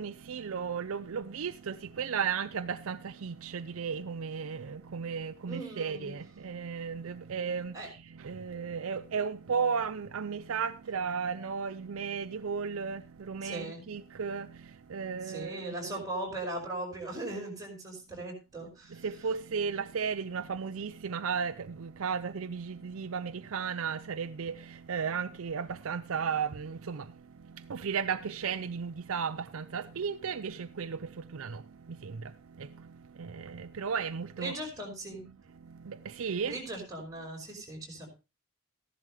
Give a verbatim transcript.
Sì, l'ho visto, sì, quella è anche abbastanza hitch, direi, come, come, come mm. serie. È, è, è, è un po' a, a metà tra, no, il medical, romantic. Sì. Eh, sì, la soap opera proprio, in senso stretto. Se fosse la serie di una famosissima ca casa televisiva americana sarebbe eh, anche abbastanza, insomma, offrirebbe anche scene di nudità abbastanza spinte, invece quello per fortuna no, mi sembra, ecco. Eh, però è molto... Bridgerton sì. Beh, sì? Bridgerton, sì sì, ci sono.